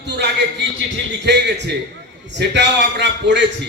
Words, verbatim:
মৃত্যুর আগে কি চিঠি লিখে গেছে সেটাও আমরা পড়েছি।